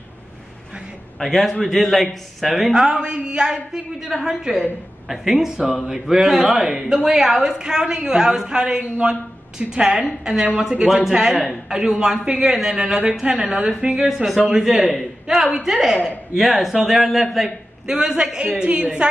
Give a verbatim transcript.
I guess we did like seven. Oh, we, I think we did a hundred. I think so. Like we're alive. The way I was counting, mm-hmm. I was counting one to ten, and then once I get one to, to ten, ten, I do one finger, and then another ten, another finger. So so we did it. Yeah, we did it. Yeah. So there are left like there was like eighteen seconds.